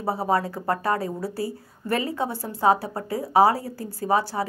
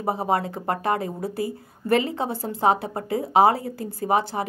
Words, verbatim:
பகவானுக்கு பட்டாடை உடுத்தி வெள்ளி கவசம் சாத்தப்பட்டு ஆலயத்தின் சிவாச்சாரி